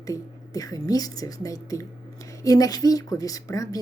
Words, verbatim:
Тихе місце знайти і на хвильку від справ